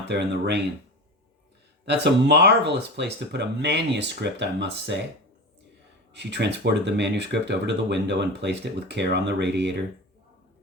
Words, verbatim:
there in the rain. That's a marvelous place to put a manuscript, I must say. She transported the manuscript over to the window and placed it with care on the radiator.